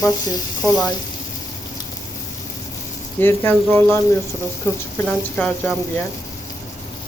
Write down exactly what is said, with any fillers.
Basit, kolay. Yerken zorlanmıyorsunuz kılçık falan çıkaracağım diye.